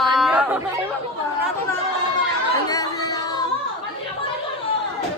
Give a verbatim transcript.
안녕. 나도 나도. 안녕하세요.